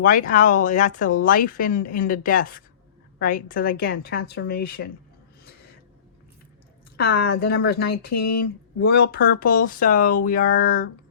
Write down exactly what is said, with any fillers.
White owl, that's a life in, in the desk, right? So again, transformation. Uh, the number is nineteen. Royal purple, so we are